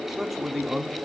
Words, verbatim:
Entschuldigung.